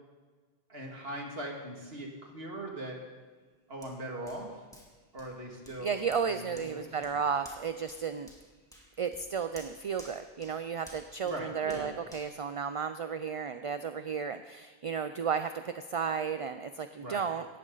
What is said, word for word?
in hindsight can see it clearer that, oh, I'm better off? Or are they still... Yeah, he always knew that he was better off. It just didn't, it still didn't feel good. You know, you have the children right, that are yeah. like, okay, so now mom's over here and dad's over here. And, you know, do I have to pick a side? And it's like, you right. don't.